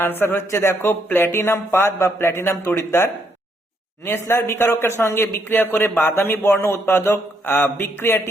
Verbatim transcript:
Answer হচ্ছে দেখো platinum পাত বা প্ল্যাটিনাম তড়িৎদ্বার। নেসলার বিকারকের সঙ্গে বিক্রিয়া করে বাদামি বর্ণ উৎপাদক বিক্রিয়াটি